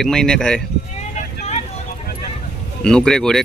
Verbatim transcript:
एक महीने का है। नुकरे घोड़े